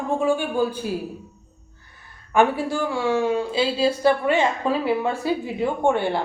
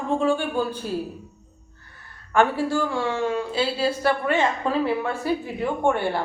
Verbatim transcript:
গল্পগুলোকে বলছি। আমি কিন্তু এই ড্রেসটা পরে এখনই মেম্বারশিপ ভিডিও করে এলাম।